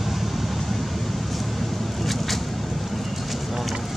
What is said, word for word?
(no speech)